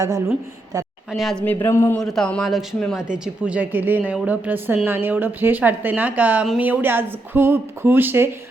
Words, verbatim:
घालून त्यात आणि आज मी ब्रह्ममुहूर्तावर महालक्ष्मी मातेची पूजा केली ना, एवढं प्रसन्न आणि एवढं फ्रेश वाटतंय ना का मी एवढी आज खूप खुश आहे.